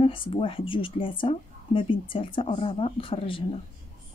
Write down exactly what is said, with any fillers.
نحسب واحد جوج ثلاثة، ما بين الثالثة والرابعة نخرج هنا